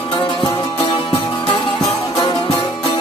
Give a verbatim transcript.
(no speech)